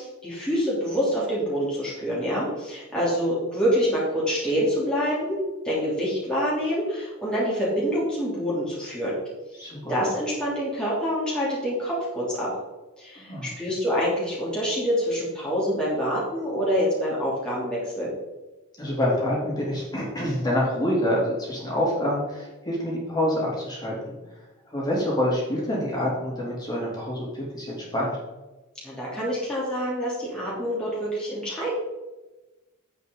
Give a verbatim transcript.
Die Füße bewusst auf dem Boden zu spüren, ja? Also wirklich mal kurz stehen zu bleiben, dein Gewicht wahrnehmen und dann die Verbindung zum Boden zu führen. Das Super. entspannt den Körper und schaltet den Kopf kurz ab. Ah. Spürst du eigentlich Unterschiede zwischen Pausen beim Warten oder jetzt beim Aufgabenwechsel? Also beim Warten bin ich danach ruhiger. Also zwischen Aufgaben hilft mir die Pause abzuschalten. Aber welche Rolle spielt denn die Atmung, damit so eine Pause wirklich entspannt? Na, da kann ich klar sagen, dass die Atmung dort wirklich entscheidend